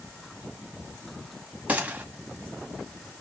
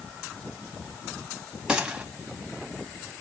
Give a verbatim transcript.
(no speech)